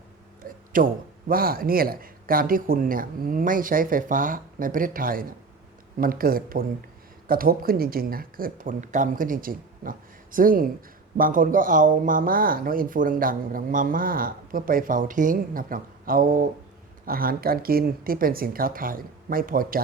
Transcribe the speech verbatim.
โจทย์ว่านี่แหละการที่คุณเนี่ยไม่ใช้ไฟฟ้าในประเทศไทยเนี่ยมันเกิดผลกระทบขึ้นจริงๆนะเกิดผลกรรมขึ้นจริงๆเนาะซึ่งบางคนก็เอามาม่าเนาะอินฟูดังๆอย่างมาม่าเพื่อไปเผาทิ้งนะครับเอาอาหารการกินที่เป็นสินค้าไทยไม่พอใจ